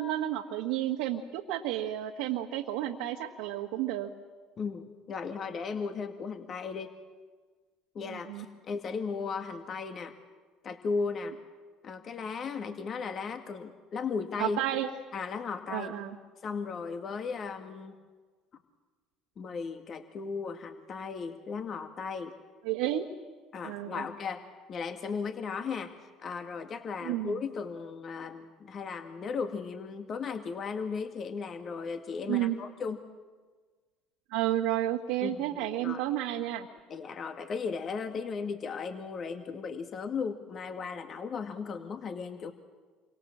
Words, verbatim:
nó nó ngọt tự nhiên, thêm một chút á thì, ờ, thêm một cây củ hành tây sắc tạt lựu cũng được. Ừm, rồi vậy thôi để em mua thêm củ hành tây đi. Vậy là Ừm. em sẽ đi mua hành tây nè, cà chua nè, ờ, cái lá hồi nãy chị nói là lá cần lá mùi Ngò tây, tây. à, lá ngò Ờ, tây, ờ. xong rồi với, ờm mì, cà chua, hành tây, lá ngò tây. Tùy ý. À, Ừ, rồi ô ừ. kê, vậy là em sẽ mua mấy cái đó ha. À, rồi chắc là Ừm. cuối tuần, à, hay là nếu được thì, ừm, tối mai chị qua luôn đi thì em làm rồi chị em mình ăn Ừm. tối chung. Ừ, rồi, ô kê, thế Ừm, hẹn em rồi. tối mai nha. À, dạ rồi, vậy có gì để tí nữa em đi chợ em mua rồi em chuẩn bị sớm luôn, mai qua là nấu thôi, hổng cần mất thời gian chụp.